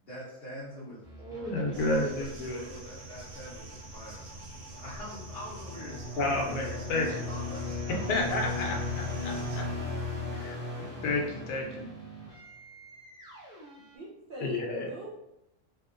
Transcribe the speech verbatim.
That stanza was horrible. Gracias. That stanza was fire. I was, I was over here. Oh, man, thank you. Thank you, thank you. Yeah.